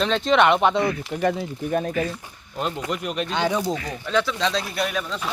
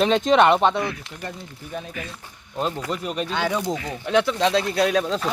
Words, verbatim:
તમને ચિયો રાળો પાતો ઝુકેગા નહીં ઝુકેગા નહીં કરી હવે બોગો ચિયો કહી દીધું આરો બોગો એટલે ચમ દાદાગી કરી લે મને